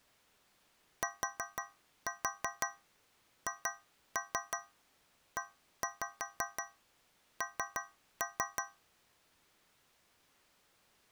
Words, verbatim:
(no speech)